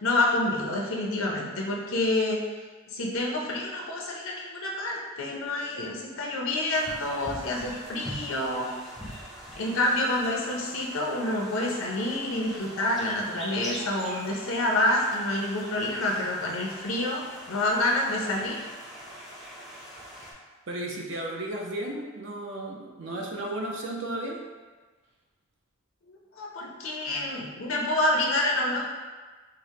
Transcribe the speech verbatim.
No va conmigo, definitivamente, porque si tengo frío no puedo salir a ninguna parte, no hay, si está lloviendo, si hace frío. En cambio, cuando hay solcito, uno no puede salir y disfrutar la naturaleza o donde sea vas y no hay ningún problema, pero con el frío no dan ganas de salir. Pero ¿y si te abrigas bien, no, no es una buena opción todavía? No, porque me puedo abrigar a lo mejor